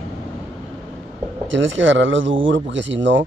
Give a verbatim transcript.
Tienes que agarrarlo duro porque si no